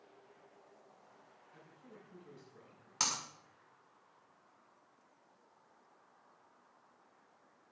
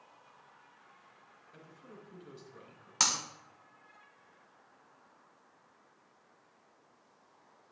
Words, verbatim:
At the foot of Pluto's throne